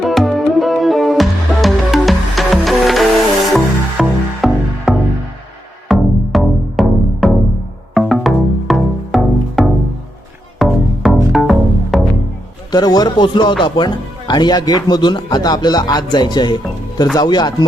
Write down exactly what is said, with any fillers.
तर वर पोहोचलो आहोत आपण आणि या गेटमधून आता आपल्याला आत जायचे आहे. तर जाऊया आत.